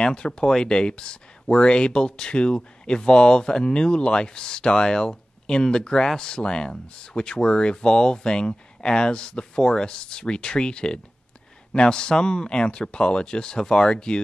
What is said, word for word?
anthropoid apes were able to evolve a new lifestyle in the grasslands, which were evolving as the forests retreated. Now, some anthropologists have argued